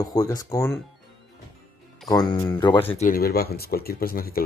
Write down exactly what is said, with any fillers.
Juegas con con robar sentido de nivel bajo, entonces cualquier personaje que lo